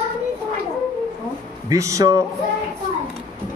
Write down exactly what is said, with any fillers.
বিশ্ব